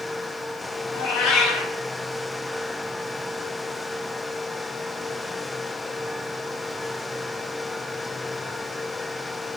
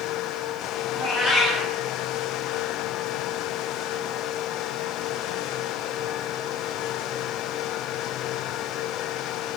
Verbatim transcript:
(no speech)